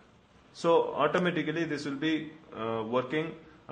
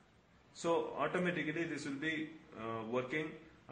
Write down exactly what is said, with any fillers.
So automatically this will be uh, working